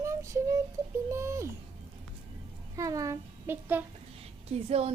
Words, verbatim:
Annem şirin tipine. Tamam bitti. Gizli